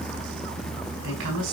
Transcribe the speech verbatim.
They come